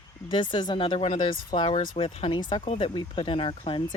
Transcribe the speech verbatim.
This is another one of those flowers with honeysuckle that we put in our cleansing.